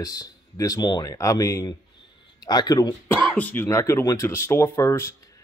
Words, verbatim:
this this morning. I mean, I could have, excuse me, I could have went to the store first